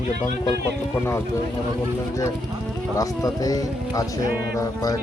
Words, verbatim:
যে দমকল কতক্ষণ আসবে, ওনারা বললেন যে রাস্তাতেই আছে, ওনারা কয়েক